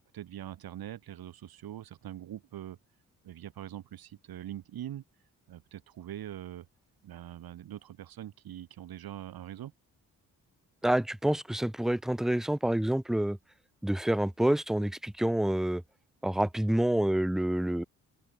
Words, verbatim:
peut-être via internet, les réseaux sociaux, certains groupes, heu, via par exemple le site, heu, LinkedIn, heu, peut-être trouver, heu, ben ben d'autres personnes qui qui ont déjà un réseau? Ah, tu penses que ça pourrait être intéressant, par exemple, heu, de faire un post en expliquant, heu, rapidement, heu, le le